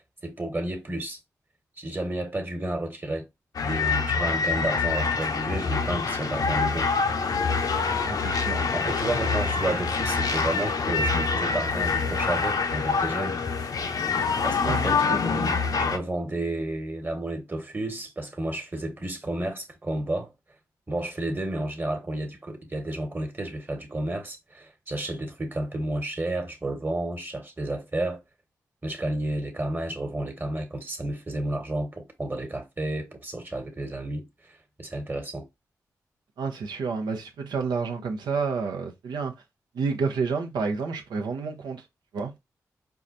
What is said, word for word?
c'est pour gagner plus. Si jamais il n'y a pas du gain à retirer, tu as un gain d'argent à retirer du jeu, je gagne c'est d'argent nouveau. En fait, tu vois, maintenant, je joue là-dessus, c'est vraiment que je me faisais d'argent pour chaque quand j'étais jeune. Parce qu'en fait, je revendais la monnaie de Dofus, parce que moi, je faisais plus commerce que combat. Bon, je fais les deux, mais en général, quand il y a du, il y a des gens connectés, je vais faire du commerce. J'achète des trucs un peu moins chers, je revends, je cherche des affaires. Mais je gagnais les kamas et je revends les kamas. Et comme ça, ça me faisait mon argent pour prendre les cafés, pour sortir avec les amis. Et c'est intéressant. Hein, c'est sûr, hein. Bah, si tu peux te faire de l'argent comme ça, euh, c'est bien, hein. League of Legends, par exemple, je pourrais vendre mon compte, tu vois.